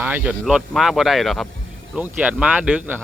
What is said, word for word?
หายจนรถมาบ่ได้หรอกครับลุงเกียรติมาดึกนะครับ